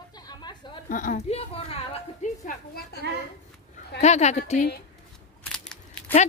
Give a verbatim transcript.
Heeh. Gak gak gede. Gak